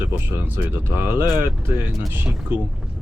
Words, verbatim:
Poszedłem sobie do toalety na siku.